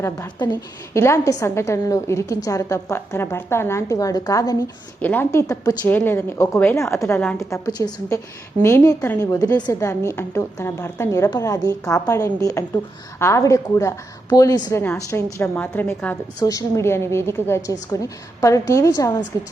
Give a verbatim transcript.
తన భర్తని ఇలాంటి సంఘటనలు ఇరికించారు తప్ప తన భర్త అలాంటి వాడు కాదని, ఎలాంటి తప్పు చేయలేదని, ఒకవేళ అతడు అలాంటి తప్పు చేస్తుంటే నేనే తనని వదిలేసేదాన్ని అంటూ తన భర్త నిరపరాధి, కాపాడండి అంటూ ఆవిడ కూడా పోలీసులను ఆశ్రయించడం మాత్రమే కాదు, సోషల్ మీడియాని వేదికగా చేసుకుని పలు టీవీ ఛానల్స్కి